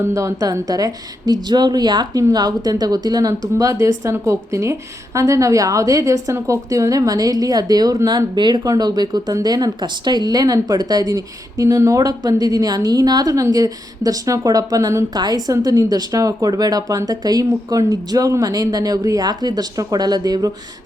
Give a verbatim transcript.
ಬಂದು ಅಂತ ಅಂತಾರೆ. ನಿಜವಾಗ್ಲೂ ಯಾಕೆ ನಿಮ್ಗೆ ಆಗುತ್ತೆ ಅಂತ ಗೊತ್ತಿಲ್ಲ. ನಾನು ತುಂಬ ದೇವಸ್ಥಾನಕ್ಕೆ ಹೋಗ್ತೀನಿ. ಅಂದರೆ ನಾವು ಯಾವುದೇ ದೇವಸ್ಥಾನಕ್ಕೆ ಹೋಗ್ತೀವಿ ಅಂದರೆ ಮನೆಯಲ್ಲಿ ಆ ದೇವ್ರನ್ನ ಬೇಡ್ಕೊಂಡು ಹೋಗಬೇಕು. ತಂದೆ ನನ್ನ ಕಷ್ಟ ಇಲ್ಲೇ ನಾನು ಪಡ್ತಾ ಇದ್ದೀನಿ, ನೀನು ನೋಡೋಕ್ಕೆ ಬಂದಿದ್ದೀನಿ, ನೀನಾದರೂ ನನಗೆ ದರ್ಶನ ಕೊಡಪ್ಪ, ನನ್ನನ್ನು ಕಾಯಿಸಂತೂ ನೀನು ದರ್ಶನ ಕೊಡಬೇಡಪ್ಪ ಅಂತ ಕೈ ಮುಕ್ಕೊಂಡು ನಿಜವಾಗ್ಲೂ ಮನೆಯಿಂದನೇ ಹೋಗ್ರಿ. ಯಾಕ್ರಿ ದರ್ಶನ ಕೊಡಲ್ಲ ದೇವರು?